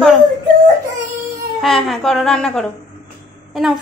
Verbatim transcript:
করো, হ্যাঁ হ্যাঁ করো, রান্না করো। এ নাও।